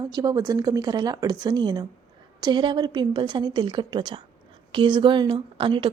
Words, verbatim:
किंवा वजन कमी करायला अडचणी येणं, चेहऱ्यावर पिंपल्स आणि तेलकट त्वचा, केस गळणं आणि टक